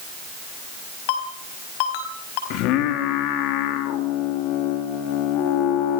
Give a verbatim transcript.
(no speech)